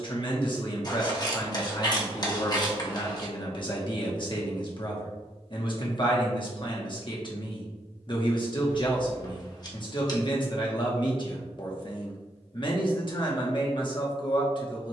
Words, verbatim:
tremendously impressed to find that Heinrich the Wormhole had not given up his idea of saving his brother, and was confiding this plan of escape to me, though he was still jealous of me, and still convinced that I loved Mitya, poor thing. Many's the time I made myself go up to the